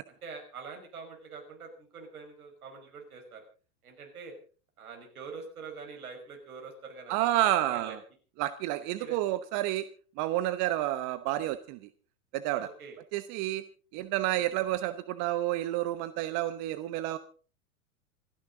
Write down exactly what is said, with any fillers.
అంటే అలాంటి కామెంట్‌లు కాకుండా ఇంకొన్ని కొన్ని కామెంట్‌లు కూడా చేస్తారు. ఏంటంటే ఆహ్, "నీకెవరొస్తారో గాని లైఫ్‌లోకి ఎవరొస్తారు గాని ఆ! అందరూ లక్కీ లక్కీ. లక్కీ లక్ ఎందుకో మీరే" ఒకసారి మా ఓనర్ గారు ఆహ్, భార్య వచ్చింది. పెద్దావిడ. ఓకే. వచ్చేసి "ఏంటన్నా ఎట్లా బ సర్దుకున్నావు? ఇల్లు రూమ్ అంతా ఎలా ఉంది? రూమ్ ఎలా